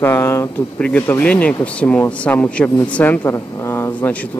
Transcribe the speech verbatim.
Тут приготовление ко всему, сам учебный центр, значит,